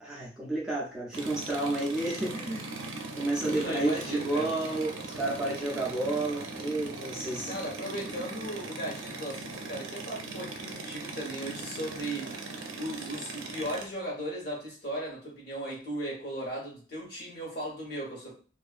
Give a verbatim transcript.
Ah, é complicado, cara. Fica uns traumas aí que começa a depressão do futebol, os caras param de jogar bola. E vocês... Cara, aproveitando o gatilho do assunto, cara, eu queria falar um pouquinho contigo também hoje sobre os, os piores jogadores da tua história. Na tua opinião, aí tu é colorado do teu time, eu falo do meu, que eu sou